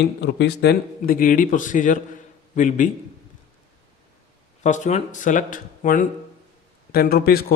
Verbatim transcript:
rupees. Then the greedy procedure will be, first one, select one ten rupees coin